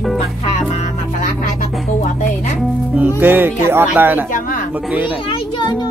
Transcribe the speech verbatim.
mặc thà mà mà cả lá khai ta của cô ở tề nè. Kê kê ọt đây này, một kê này.